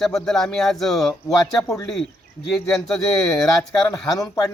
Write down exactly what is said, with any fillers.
त्याबद्दल आम्ही आज वाचा फोडली, जे ज्यांचं जे राजकारण हाणून पाडणं